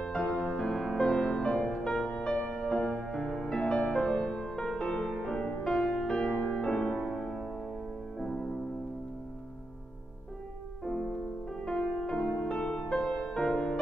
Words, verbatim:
(no speech)